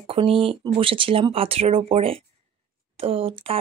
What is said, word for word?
এক্ষুনি বসেছিলাম পাথরের ওপরে, তো তার